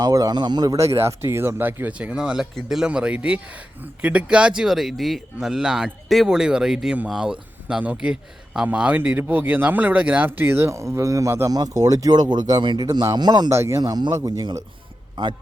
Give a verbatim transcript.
മാവുകളാണ് നമ്മളിവിടെ ഗ്രാഫ്റ്റ് ചെയ്ത് ഉണ്ടാക്കി വെച്ചേക്കുന്നത്. നല്ല കിടിലം വെറൈറ്റി, കിടുക്കാച്ചി വെറൈറ്റി, നല്ല അടിപൊളി വെറൈറ്റി മാവ്. ആ നോക്കി ആ മാവിൻ്റെ ഇരിപ്പ് നോക്കിയാൽ നമ്മളിവിടെ ഗ്രാഫ്റ്റ് ചെയ്ത് നമ്മൾ ക്വാളിറ്റിയോടെ കൊടുക്കാൻ വേണ്ടിയിട്ട് നമ്മളുണ്ടാക്കിയ നമ്മളെ കുഞ്ഞുങ്ങൾ